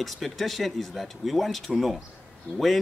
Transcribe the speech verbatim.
Expectation is that we want to know when